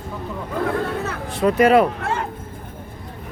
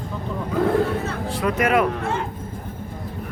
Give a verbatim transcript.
সতেরো